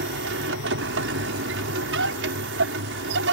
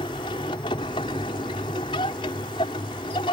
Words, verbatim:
(no speech)